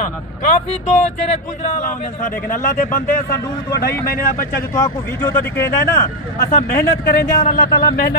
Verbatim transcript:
काफी दो चेरे गुजराला सारे अल्लाह के बंदे असा दो ढाई महीने का बच्चा जो आपको वीडियो तो दिखे ना असा मेहनत करें अल्लाह ताला मेहनत